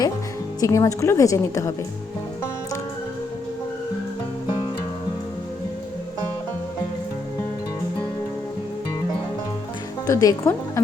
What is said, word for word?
চিংড়ি মাছগুলো ভেজে নিতে হবে। তো দেখুন